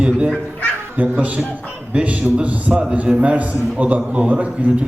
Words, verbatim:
Türkiye'de yaklaşık beş yıldır sadece Mersin odaklı olarak yürütülüyor.